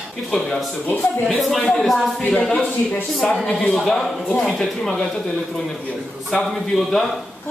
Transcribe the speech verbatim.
კითხვები არსებობს. მეც მაინტერესებს პირადად, სად მიდიოდა ოთხი თეთრი მაგალითად ელექტროენერგიაზე. სად მიდიოდა